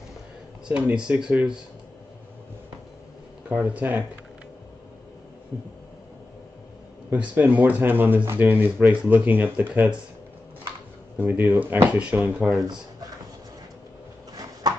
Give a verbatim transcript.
seventy-sixers card attack. We spend more time on this during these breaks looking up the cuts than we do actually showing cards.